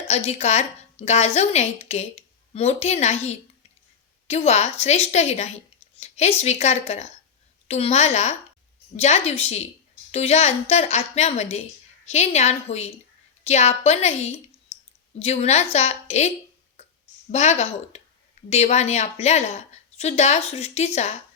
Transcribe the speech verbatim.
अधिकार गाजवण्याइतके मोठे नाहीत किंवा श्रेष्ठही नाही हे स्वीकार करा. तुम्हाला ज्या दिवशी तुझ्या अंतर आत्म्यामध्ये हे ज्ञान होईल की आपणही जीवनाचा एक भाग आहोत, देवाने आपल्याला सुद्धा सृष्टीचा